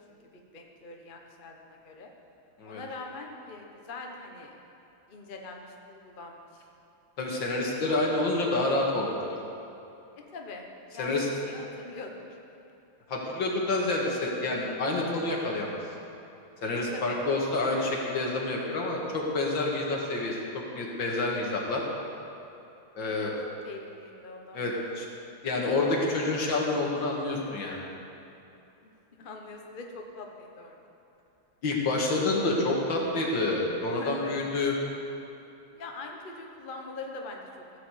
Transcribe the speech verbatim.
Çünkü Big Bang teori yanlış aldığına göre. Ona evet. rağmen güzel hani incelenmiş, bulgulanmış. Tabii senaristleri aynı olunca daha rahat olur. E tabii. Senarist hatırlıyordur. Hatırlıyordur da ziyade yani aynı tonu yakalayamaz. Senarist farklı olsa aynı şekilde yazımı yapıyor ama çok benzer mizah seviyesi, çok benzer mizahlar. Ee, evet, yani oradaki çocuğun şanlı olduğunu anlıyorsun yani. Anlıyorsun ve çok tatlıydı orada. İlk başladığında çok tatlıydı, sonradan büyüdü. Ya aynı çocuğu kullanmaları da bence çok